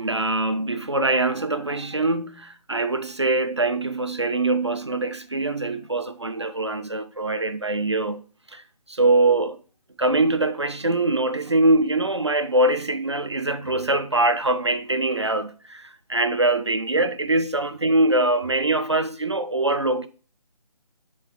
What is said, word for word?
Uh, before I answer the question, I would say thank you for sharing your personal experience. It was a wonderful answer provided by you. So, coming to the question, noticing, you know, my body signal is a crucial part of maintaining health and well-being. Yet, it is something uh, many of us, you know, overlook